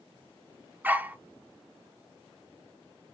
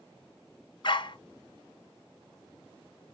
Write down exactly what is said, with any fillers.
(no speech)